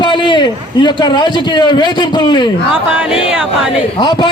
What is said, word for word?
ఆపాలి, ఈ యొక్క రాజకీయ వేధింపుల్ని ఆపాలి ఆపాలి ఆపాలి